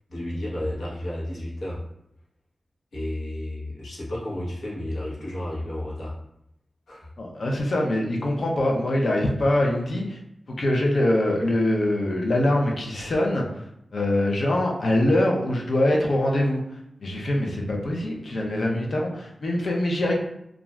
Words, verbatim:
de lui dire, heu, d'arriver à dix-huit heures et je sais pas comment il fait, mais il arrive toujours à arriver en retard. Ah, c'est ça, mais il comprend pas. Moi, il arrive pas. Il me dit, faut que j'ai le, le- l'alarme qui sonne, euh, genre à l'heure où je dois être au rendez-vous. Et j'ai fait, mais c'est pas possible, tu la mets vingt minutes avant. Mais il me fait, mais j'y arrive